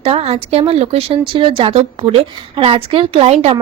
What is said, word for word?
আজকে আমার লোকেশন ছিল যাদবপুরে আর আজকের ক্লায়েন্ট